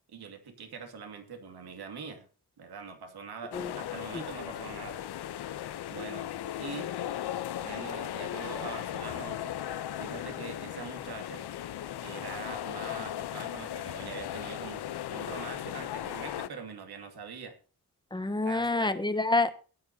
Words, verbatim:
Y yo le expliqué que era solamente una amiga mía, ¿verdad? No pasó nada, hasta el momento no pasó nada. Bueno, y de que esa muchacha era una, ya tenía un romance anteriormente, pero mi novia no sabía. Ah, Hasta, era